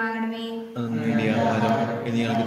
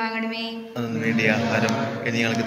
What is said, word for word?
വാങ്ങണമേ.